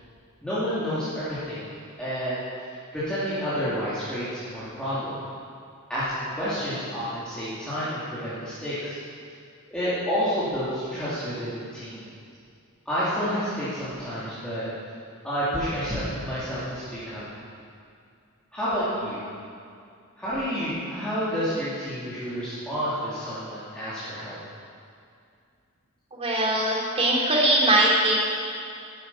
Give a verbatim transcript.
No one knows everything, and pretending otherwise creates more problem. Asking questions often save time and prevent mistakes. It also builds trust within the team. I still hesitate sometimes, but I push myself myself to speak up. How about you? How do you how does your team usually respond when someone asks for help? Well, thankfully, my team